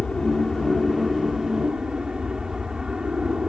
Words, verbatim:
(no speech)